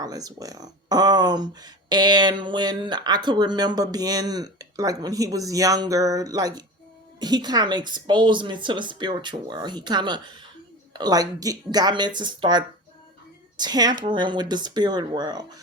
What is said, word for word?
as well. Um, and when I could remember being like when he was younger, like he kind of exposed me to the spiritual world. He kind of like get, got me to start tampering with the spirit world.